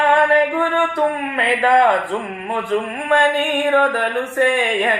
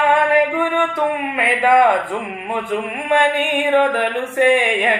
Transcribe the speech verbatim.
గురు తుమ్మెద జుమ్ము జుమ్మని రొదలు సేయ